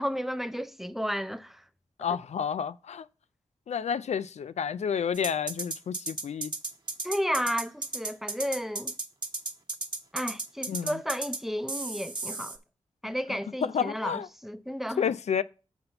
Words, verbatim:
后面慢慢就习惯了。哦，那那确实感觉这个有点就是出其不意。对呀，就是反正，哎，其实多嗯，上一节英语也挺好的，还得感谢以前的老师，真的。确实